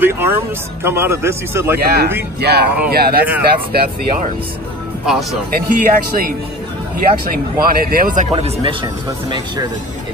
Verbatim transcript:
The arms come out of this, you said, like yeah, the movie? Yeah, oh, yeah, that's, yeah. that's that's the arms. Awesome. And he actually, he actually wanted, it was like one of his missions, was to make sure that it